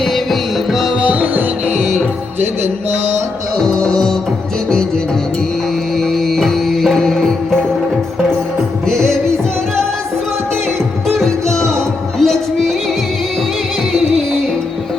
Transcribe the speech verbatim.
Devi Bhavani Jaganmata जगजननी Devi Saraswati Durga Lakshmi